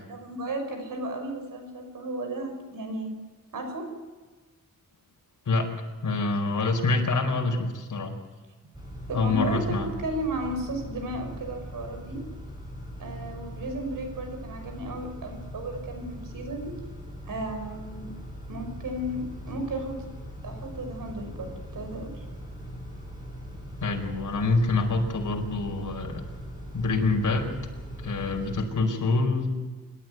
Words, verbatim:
كان صغير كان حلو قوي، بس انا مش عارفه هو ده يعني. عارفه؟ لا، آه، ولا سمعت عنه ولا شفته الصراحة. أول هو مرة أسمع عنه. بيتكلم عن مصاص الدماء وكده والحوارات دي. آه وبريزن بريك برضو كان عجبني قوي قوي في اول كام سيزون. آم، ممكن ممكن احط احط ذا هاندرد برضو بتاع ده. أيوة، أنا ممكن أحط برضو بريكنج باد، بيتر كول سول،